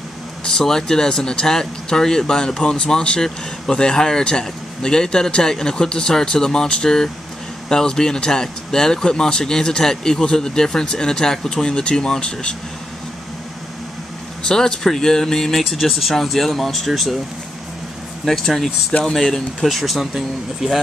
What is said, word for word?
selected as an attack target by an opponent's monster with a higher attack. Negate that attack and equip this card to the monster that was being attacked. The added equipped monster gains attack equal to the difference in attack between the two monsters. So that's pretty good. I mean, it makes it just as strong as the other monster, so next turn you can stalemate and push for something if you have